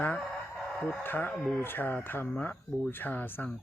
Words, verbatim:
พุทธบูชาธรรมบูชาสัง